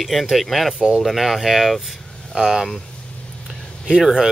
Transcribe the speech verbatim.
intake manifold, I now have um, heater hose